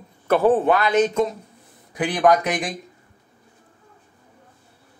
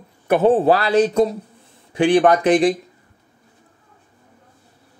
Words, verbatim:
कहो वालेकुम। फिर ये बात कही गई।